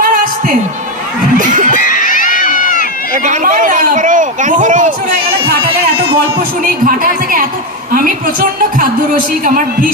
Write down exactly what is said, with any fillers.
আসতে ঘাটালের এত গল্প শুনি, ঘাটাল থেকে এত, আমি প্রচন্ড খাদ্য রসিক, আমার